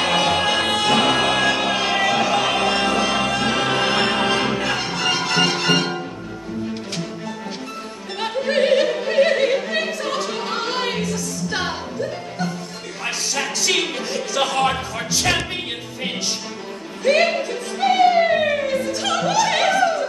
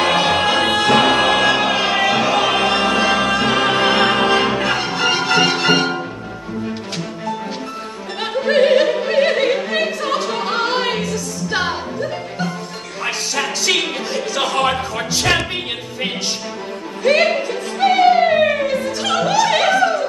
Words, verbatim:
Is a hardcore champion Finch. Pink space!